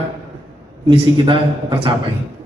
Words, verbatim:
misi kita tercapai.